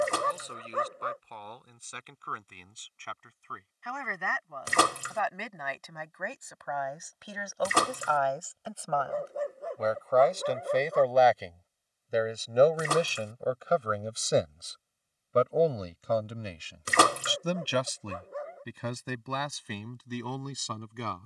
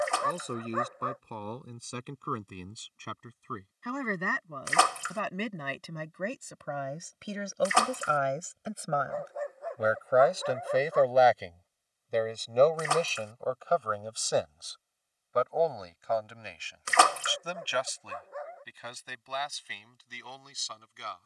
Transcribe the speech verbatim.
also used by Paul in Second Corinthians chapter three. However that was, about midnight, to my great surprise, Peter's opened his eyes and smiled. Where Christ and faith are lacking, there is no remission or covering of sins, but only condemnation. Judge them justly, because they blasphemed the only Son of God.